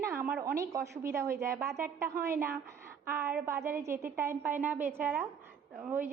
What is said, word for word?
না আমার অনেক অসুবিধা হয়ে যায়, বাজারটা হয় না আর বাজারে যেতে টাইম পায় না বেচারা। ওই